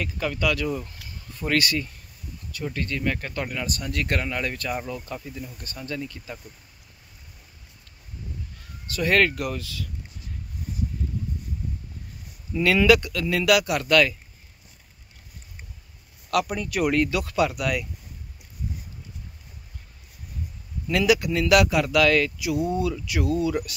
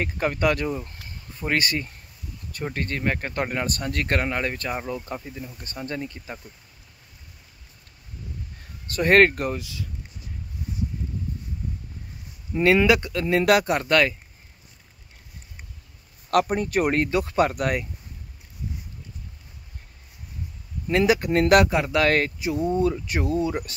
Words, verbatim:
एक कविता जो फुरी सी छोटी जी मैं तुहाडे नाल सांझी करन वाले विचार लोग काफ़ी दिन हो गए सांझा नहीं किया कोई। So here it goes. निंदक निंदा करदा है अपनी झोली दुख भरदा है। निंदक निंदा करदा है चूर चूर